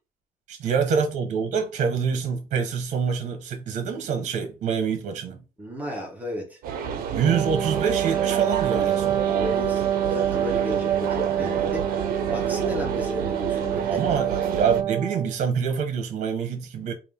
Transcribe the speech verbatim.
İşte diğer tarafta o doğuda Cavaliers'ın Pacers son maçını izledin mi sen şey Miami Heat maçını? Bayağı evet. yüz otuz beş yetmiş falan diyor en son. Ama ya ne bileyim bir sen playoff'a gidiyorsun Miami Heat gibi